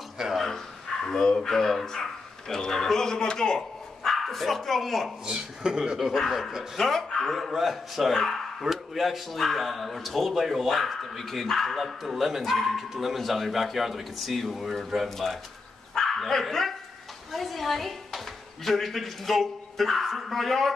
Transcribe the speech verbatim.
I love dogs. Gotta love it. Who's at my door? What the fuck y'all want? Huh? We're, we're, sorry. We're, we actually uh, were told by your wife that we can collect the lemons, we can get the lemons out of your backyard that we could see when we were driving by. Hey, bitch! What is it, honey? You said these niggas can go pick fruit in my yard?